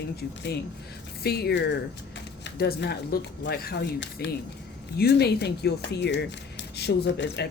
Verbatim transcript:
things you think. Fear does not look like how you think. You may think your fear shows up as